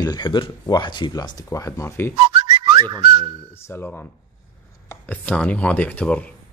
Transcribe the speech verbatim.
للحبر، واحد فيه بلاستيك واحد ما فيه. ايضا السلران الثاني، وهذا يعتبر